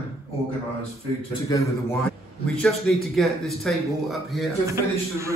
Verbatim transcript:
organise food to, to go with the wine. We just need to get this table up here to finish the room.